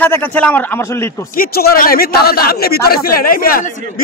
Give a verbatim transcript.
একটা ছেলে আমার আমার সঙ্গে লিড করছে কিচ্ছু করে নাই আপনি ভিতরে ছিলেন এই মিয়া